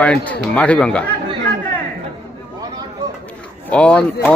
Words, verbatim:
point Matibhanga on